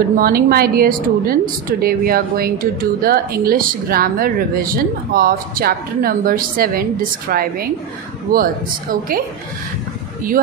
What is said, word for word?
Good morning, my dear students. Today we are going to do the English grammar revision of chapter number seven, describing words. Okay, you